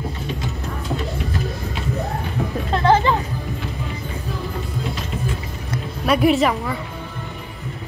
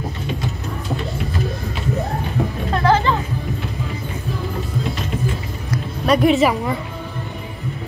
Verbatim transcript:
मैं गिर जाऊंगा।